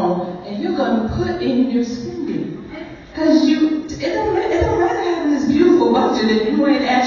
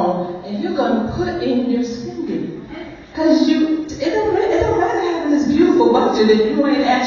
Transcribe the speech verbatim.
and you're going to put in your spending. Because you, it don't, it don't matter having this beautiful budget if you ain't actually